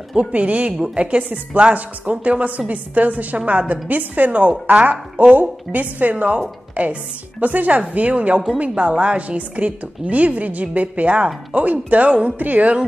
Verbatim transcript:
O perigo é que esses plásticos contêm uma substância chamada bisfenol A ou bisfenol S. Você já viu em alguma embalagem escrito livre de B P A? Ou então um triângulo